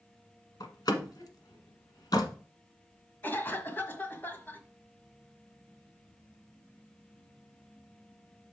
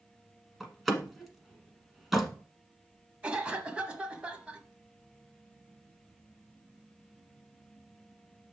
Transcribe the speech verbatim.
(no speech)